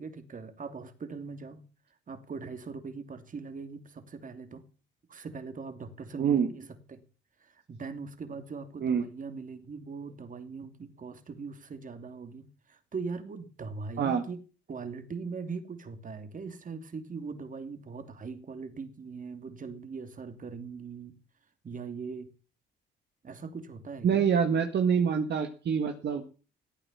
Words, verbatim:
ये ठीक कर, आप हॉस्पिटल में जाओ, आपको ढाई सौ रुपये की पर्ची लगेगी सबसे पहले तो। उससे पहले तो आप डॉक्टर से मिल ही हम्म। नहीं सकते। देन उसके बाद जो आपको हम्म। दवाइयाँ मिलेगी वो दवाइयों की कॉस्ट भी उससे ज़्यादा होगी। तो यार वो दवाई हाँ। की क्वालिटी में भी कुछ होता है क्या इस टाइप से कि वो दवाई बहुत हाई क्वालिटी की है, वो जल्दी असर करेंगी, या ये ऐसा कुछ होता है क्या? नहीं यार, मैं तो नहीं मानता कि मतलब